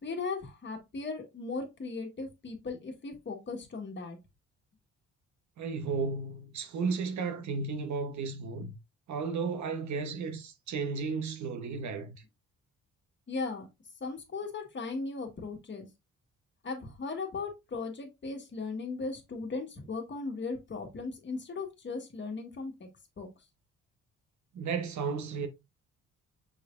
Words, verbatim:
We'd have happier, more creative people if we focused on that. I hope schools start thinking about this more, although I guess it's changing slowly, right? Yeah, some schools are trying new approaches. I've heard about project based learning where students work on real problems instead of just learning from textbooks. That sounds real.